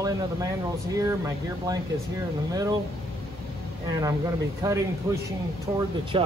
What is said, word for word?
Into the mandrels here, my gear blank is here in the middle, and I'm going to be cutting, pushing toward the chuck.